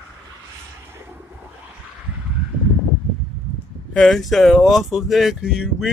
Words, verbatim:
That's an awful thing. Can you read?